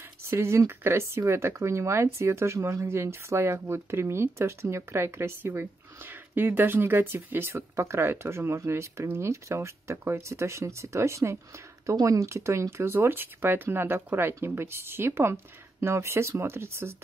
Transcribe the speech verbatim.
Серединка красивая так вынимается. Ее тоже можно где-нибудь в слоях будет применить, потому что у нее край красивый. И даже негатив весь вот по краю тоже можно весь применить, потому что такой цветочный-цветочный. Тоненькие-тоненькие узорчики, поэтому надо аккуратнее быть с чипом. Но вообще смотрится